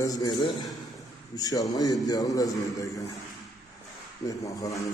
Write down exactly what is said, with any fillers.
Vəzmiyədə üç yarıma yeddi yarım vəzmiyədə ekan. Mehmanxana